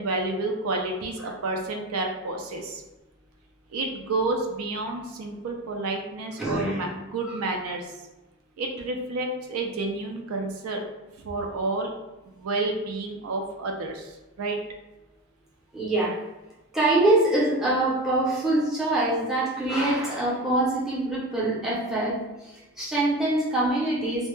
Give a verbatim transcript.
valuable qualities a person can possess. It goes beyond simple politeness or ma- good manners. It reflects a genuine concern for all well-being of others, right? Yeah. Kindness is a powerful choice that creates a positive ripple effect, strengthens communities,